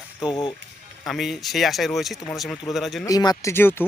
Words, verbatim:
তো আমি সেই আশায় রয়েছি তোমাদের সামনে তুলে ধরার জন্য। এই মাত্র যেহেতু